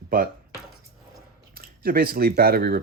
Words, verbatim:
but these are basically battery